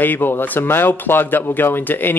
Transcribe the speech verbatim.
cable. That's a male plug that will go into any